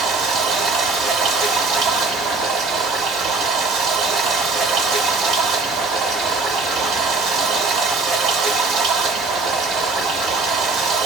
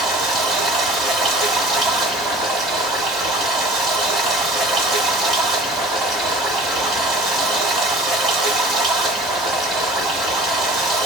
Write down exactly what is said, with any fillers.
(no speech)